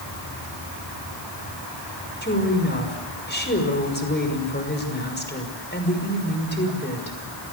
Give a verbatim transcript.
True enough, Shiro was waiting for his master, and the evening tidbit